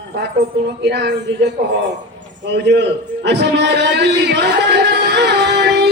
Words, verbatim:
Satu tulung kirang jujur kok. Mujur. Asa marani